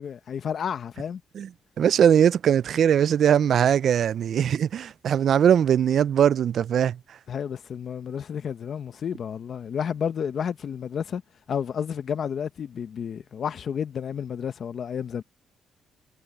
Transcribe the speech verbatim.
هيفرقعها فاهم. يا باشا نيته كانت خير يا باشا، دي اهم حاجة يعني. احنا بنعملهم بالنيات برضو انت فاهم. ايوه بس الم- المدرسه دي كانت زمان مصيبه والله. الواحد برضو الواحد في المدرسه او في- قصدي في الجامعه دلوقتي بي بي وحشه جدا ايام المدرسه والله، ايام زمان.